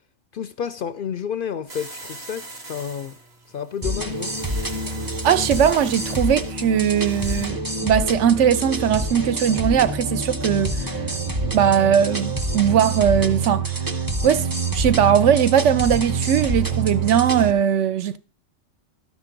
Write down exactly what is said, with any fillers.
Tout se passe en une journée en fait. Je trouve ça, c'est un, c'est un peu dommage, non? Ah, je sais pas, moi j'ai trouvé que bah, c'est intéressant de faire un film que sur une journée. Après, c'est sûr que bah, voir. Enfin, euh, ouais, je sais pas, en vrai, j'ai pas tellement d'habitude. Je l'ai trouvé bien. Euh, j'ai